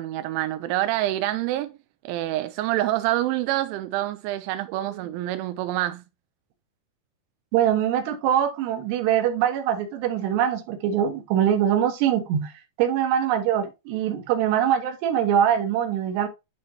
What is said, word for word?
mi hermano, pero ahora de grande eh, somos los dos adultos, entonces ya nos podemos entender un poco más. Bueno, a mí me tocó como de ver varias facetas de mis hermanos, porque yo, como le digo, somos cinco. Tengo un hermano mayor y con mi hermano mayor sí me llevaba del moño, digamos.